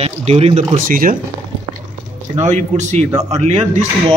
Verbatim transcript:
during the procedure. So now you could see the earlier this was